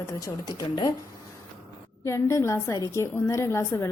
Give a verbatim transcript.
വെച്ച് കൊടുത്തിട്ടുണ്ട്. രണ്ട് ഗ്ലാസ് അരിക്ക് ഒന്നര ഗ്ലാസ് വെള്ളം